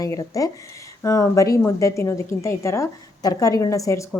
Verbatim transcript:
ಚೆನ್ನಾಗಿರುತ್ತೆ. ಬರೀ ಮುದ್ದೆ ತಿನ್ನೋದಕ್ಕಿಂತ ಈ ಥರ ತರಕಾರಿಗಳನ್ನ ಸೇರಿಸ್ಕೊಂಡು